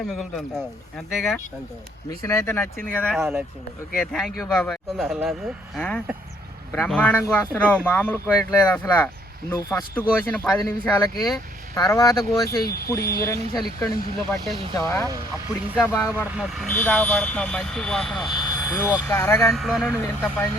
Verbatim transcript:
మిగులుతుంది అంతేగా. మిషన్ అయితే నచ్చింది కదా. ఓకే థ్యాంక్ యూ బాబాయ్. బ్రహ్మాండంగా వస్తున్నావు, మామూలు కోయట్లేదు అసలు. నువ్వు ఫస్ట్ కోసిన పది నిమిషాలకి తర్వాత కోసే ఇప్పుడు ఇరవై నిమిషాలు ఇక్కడ నుంచి ఇల్లు పట్టే చూసావా, అప్పుడు ఇంకా బాగా పడుతున్నావు, తిండి దాకా పడుతున్నావు, మంచిగా పోతున్నావు. నువ్వు ఒక్క అరగంటలోనే నువ్వు ఇంత పని